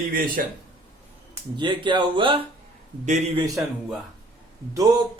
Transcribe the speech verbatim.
Derivation, ये क्या हुआ, डेरिवेशन हुआ। दो